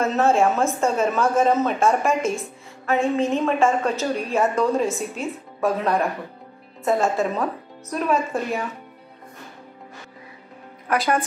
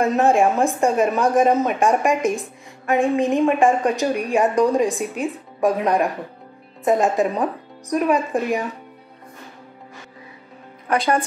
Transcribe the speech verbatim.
बनणाऱ्या मस्त गरमागरम मटार पॅटीस आणि मिनी मटार कचोरी या दोन रेसिपीज बघणार आहोत. चला तर मग सुरुवात करूया. अशाच